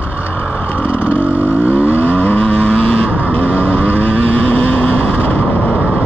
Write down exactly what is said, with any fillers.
(no speech)